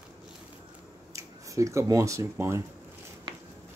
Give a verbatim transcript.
Fica bom assim o pão, hein?